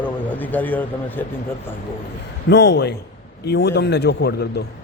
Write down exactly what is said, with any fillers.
બરોબર, અધિકારીઓ તમે સેટિંગ કરતા ન હોય એ હું તમને ચોખવટ કરી દઉં.